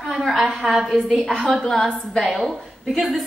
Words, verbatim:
primer I have is the Hourglass Veil. Because this